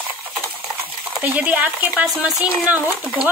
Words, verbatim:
तो यदि आपके पास मशीन ना हो तो बहुत